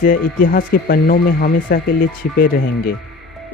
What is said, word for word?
इतिहास के पन्नों में हमेशा के लिए छिपे रहेंगे।